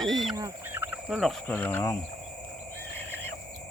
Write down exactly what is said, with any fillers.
Relax ka lang.